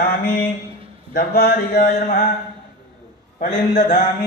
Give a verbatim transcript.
दव्वारिगाय नमः फलिं ददामि।